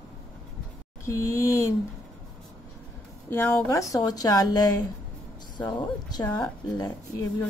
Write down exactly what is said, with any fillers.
कीन, यहाँ होगा शौचालय, शौचालय, ये भी हो